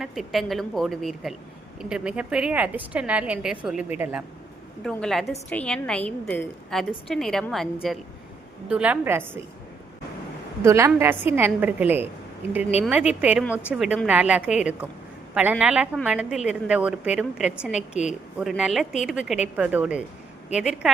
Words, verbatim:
திட்டங்களும் போடுவீர்கள். இன்று மிகப்பெரிய அதிர்ஷ்ட நாள் என்றே சொல்லிவிடலாம். இன்று உங்கள் அதிர்ஷ்ட எண் ஐந்து, அதிர்ஷ்ட நிறம் மஞ்சள். துலாம் ராசி. துலாம் ராசி நண்பர்களே, இன்று நிம்மதி பெருமூச்சு விடும் நாளாக இருக்கும். பல நாளாக மனதில் இருந்த ஒரு பெரும் பிரச்சனைக்கு ஒரு நல்ல தீர்வு கிடைப்பதோடு எதிர்கால